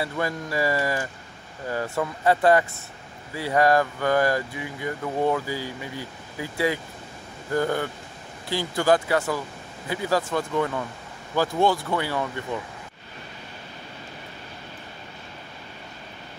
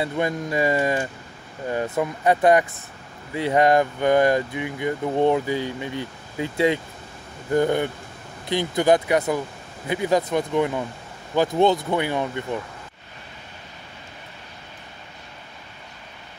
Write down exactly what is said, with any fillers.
And when uh, uh, some attacks they have uh, during the war, they maybe they take the king to that castle. Maybe that's what's going on, what was going on before.